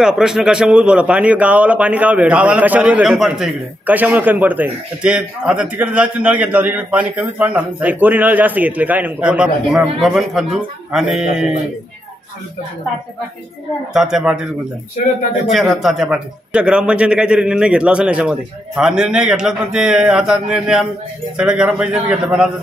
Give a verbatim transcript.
प्रश्न कशामुळे बोला, पाणी गावाला पाणी का भेटत, कशामुळे कमी पडतं इकडे, कशामुळे कमी पडतंय ते? आता तिकडे जास्त नळ घेतला, इकडे पाणी कमीच पडणार. कोणी नळ जास्त घेतले काय नेमकं? बबन फंदू आणि तात्या पाटील तात्या पाटील. ग्रामपंचायत काहीतरी निर्णय घेतला असेल याच्यामध्ये? हा निर्णय घेतला, पण ते आता निर्णय आम्ही सगळ्या ग्रामपंचायत घेतला, पण आता